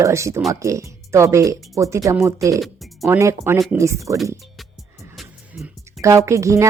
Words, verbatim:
ভালোবাসি তোমাকে, তবে প্রতিটা মুহূর্তে অনেক অনেক মিস করি। কাউকে ঘৃণা